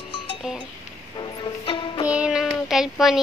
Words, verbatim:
Ayan. Yan ang telepon